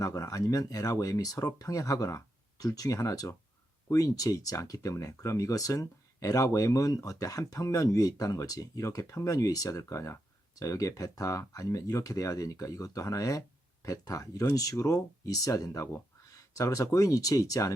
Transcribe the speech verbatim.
하거나 아니면 L하고 M이 서로 평행하거나 둘 중에 하나죠. 꼬인 채 있지 않기 때문에. 그럼 이것은 L하고 M은 어때? 한 평면 위에 있다는 거지. 이렇게 평면 위에 있어야 될 거 아니야. 자, 여기에 베타 아니면 이렇게 돼야 되니까 이것도 하나의 베타 이런 식으로 있어야 된다고. 자, 그래서 꼬인 이치에 있지 않으면